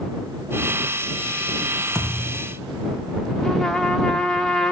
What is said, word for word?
(no speech)